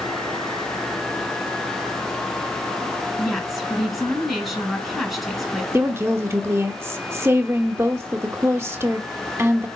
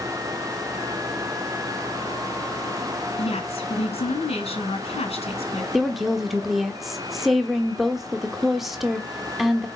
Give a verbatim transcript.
Yes, for the examination our catch takes place. They were gilded oubliettes, savouring both of the cloister and the